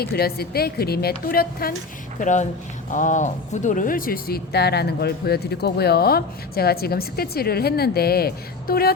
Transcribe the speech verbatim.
그렸을 때 그림의 또렷한 그런 어, 구도를 줄 수 있다라는 걸 보여드릴 거고요. 제가 지금 스케치를 했는데 또렷